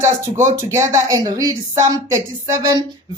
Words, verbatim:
us to go together and read Psalm thirty-seven